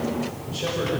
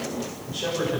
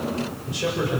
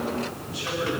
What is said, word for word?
Shepherd